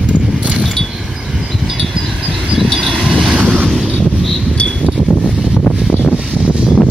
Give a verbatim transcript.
(no speech)